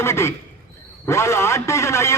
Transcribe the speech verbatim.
committee వాళ్ళు artisan అయ్యి